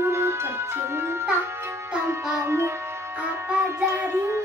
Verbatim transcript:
tercinta tanpamu apa jadinya.